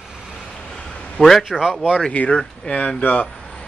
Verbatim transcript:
We're at your hot water heater, and uh,